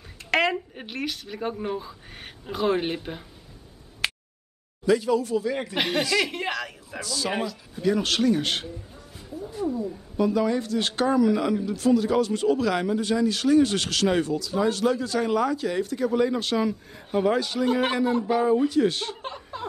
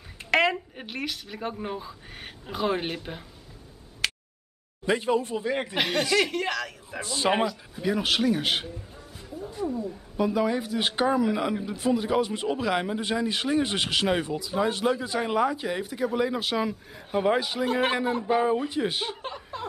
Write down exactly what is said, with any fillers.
En het liefst wil ik ook nog rode lippen. Weet je wel hoeveel werk dit is? Ja, daarom Samme, juist. Heb jij nog slingers? Oeh. Want nou heeft dus Carmen, vond dat ik alles moest opruimen, dus zijn die slingers dus gesneuveld. Nou is het leuk dat zij een laadje heeft. Ik heb alleen nog zo'n Hawaii slinger en een paar hoedjes.